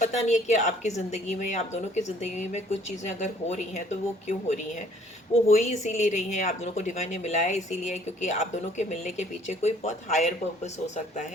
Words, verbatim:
पता नहीं है कि आपकी ज़िंदगी में या आप दोनों की ज़िंदगी में कुछ चीज़ें अगर हो रही हैं तो वो क्यों हो रही हैं। वो हो ही इसीलिए रही हैं, आप दोनों को डिवाइन ने मिलाया इसीलिए क्योंकि आप दोनों के मिलने के पीछे कोई बहुत हायर पर्पस हो सकता है।